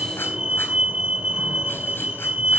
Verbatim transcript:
(no speech)